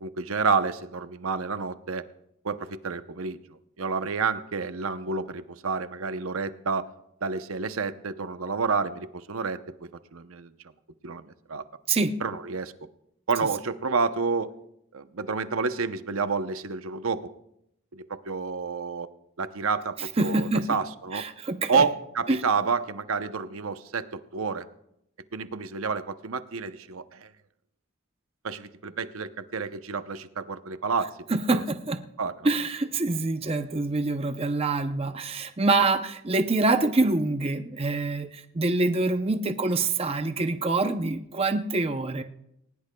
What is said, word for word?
Comunque in generale se dormi male la notte puoi approfittare del pomeriggio. Io l'avrei anche l'angolo per riposare magari l'oretta dalle sei alle sette, torno da lavorare, mi riposo un oretta e poi faccio la mia diciamo continuo la mia serata. Però Sì. non riesco. Sì, Quando sì. ci ho provato, uhm, mi addormentavo alle sei e mi svegliavo alle sei del giorno dopo. Quindi proprio la tirata proprio da sasso, no, Okay. o capitava che magari dormivo sette, otto ore e quindi poi mi svegliavo alle quattro di mattina e dicevo: "Eh" facevi tipo il vecchio del cantiere che gira per la città e guarda i palazzi perché poi non sapevi più che fare, no? Sì, sì, certo, sveglio proprio all'alba. Ma le tirate più lunghe, ehm, delle dormite colossali che ricordi, quante ore?